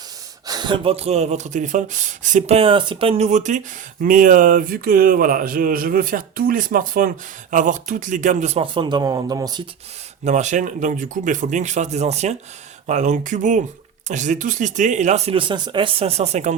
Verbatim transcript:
votre votre téléphone. C'est pas c'est pas une nouveauté, mais euh, vu que voilà, je, je veux faire tous les smartphones, avoir toutes les gammes de smartphones dans mon dans mon site, dans ma chaîne. Donc du coup, ben, il faut bien que je fasse des anciens. Voilà, donc Cubo, je les ai tous listés et là c'est le S cinq cent cinquante.